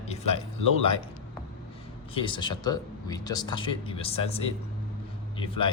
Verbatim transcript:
If like low light, here is the shutter, we just touch it, it will sense it. If like